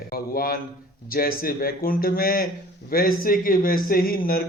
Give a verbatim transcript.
भगवान जैसे वैकुंठ में वैसे के वैसे ही नरक